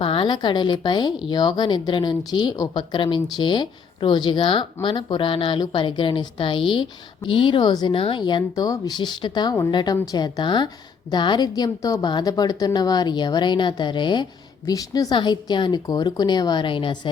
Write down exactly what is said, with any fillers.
పాలకడలిపై యోగ నిద్ర నుంచి ఉపక్రమించే రోజుగా మన పురాణాలు పరిగణిస్తాయి. ఈ రోజున ఎంతో విశిష్టత ఉండటం చేత దారిద్ర్యంతో బాధపడుతున్న వారు ఎవరైనా సరే, విష్ణు సాహిత్యాన్ని కోరుకునేవారైనా సరే